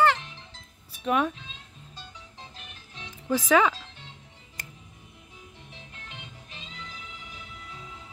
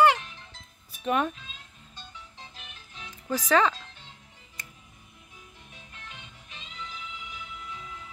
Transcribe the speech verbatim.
It's gone. What's that?